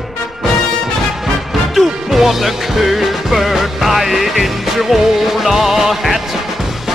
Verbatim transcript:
Du burde købe dig en Tyroler hat.